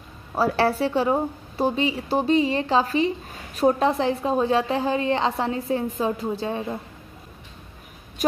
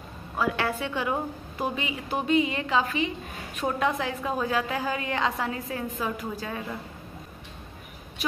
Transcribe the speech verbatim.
और ऐसे करो तो भी तो भी ये काफ़ी छोटा साइज़ का हो जाता है और ये आसानी से इंसर्ट हो जाएगा।